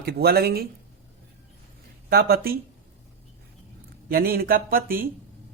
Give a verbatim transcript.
की बुआ लगेंगी। का पति यानी इनका पति